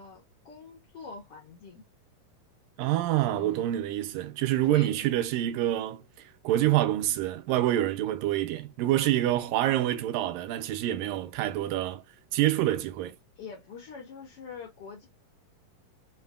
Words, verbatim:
呃，工作环境。啊，我懂你的意思，就是如果你去对，的是一个国际化公司，外国友人就会多一点；如果是一个华人为主导的，那其实也没有太多的接触的机会。也不是，就是国际。